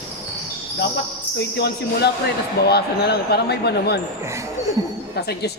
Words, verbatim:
Dapat twenty-one simula pre, tapos bawasan na lang. Para may iba naman. Kasi just